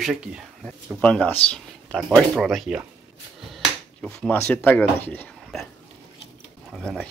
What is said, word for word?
aqui, né? O pangaço tá quase pronto aqui, ó. O fumacete tá grande aqui. É. Tá vendo aqui?